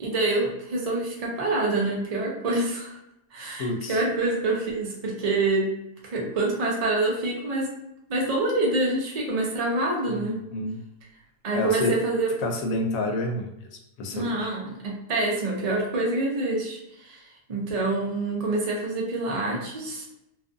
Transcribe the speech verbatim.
E daí eu resolvi ficar parada, né? Pior coisa. Putz. Pior coisa que eu fiz, porque c- quanto mais parada eu fico, mais, mais dolorida a gente fica, mais travado, né? Uhum. Aí eu É, comecei a você fazer. ficar sedentário é ruim mesmo pra saúde. Não, é péssimo, é a pior coisa que existe. Então, comecei a fazer pilates.